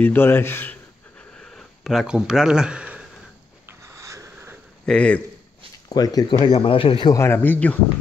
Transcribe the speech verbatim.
mil dólares para comprarla. Eh, cualquier cosa, llamar a Sergio Jaramillo.